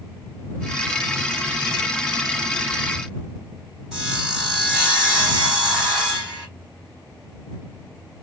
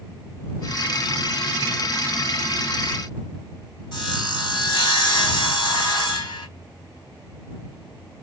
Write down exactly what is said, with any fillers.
(no speech)